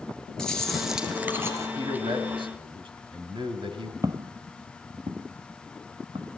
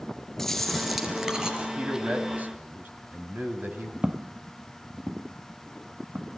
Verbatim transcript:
Peter read this and knew that he